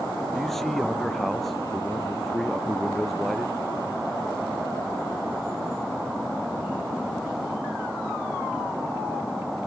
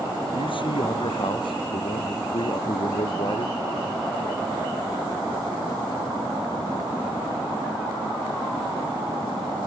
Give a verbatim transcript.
Do you see yonder house, the one with three upper windows lighted?